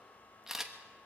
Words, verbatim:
(no speech)